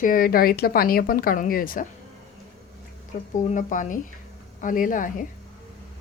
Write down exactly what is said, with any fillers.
ते डाळीतलं पाणी आपण काढून घ्यायचं. तर पूर्ण पाणी आलेलं आहे.